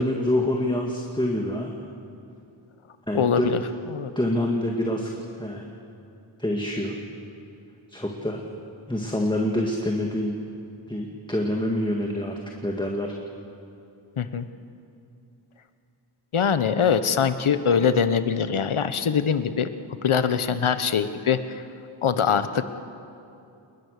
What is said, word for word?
ruhunu yansıttığıyla yani olabilir. Dönemde biraz e, değişiyor. Çok da insanların da istemediği bir döneme mi yöneliyor artık, ne derler? Hı hı. Yani evet, sanki öyle denebilir ya. Ya işte dediğim gibi popülerleşen her şey gibi o da artık